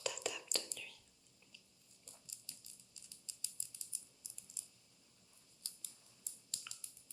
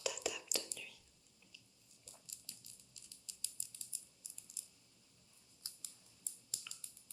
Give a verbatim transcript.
ta table de nuit.